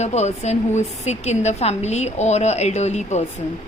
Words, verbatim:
a person who is sick in the family or an elderly person.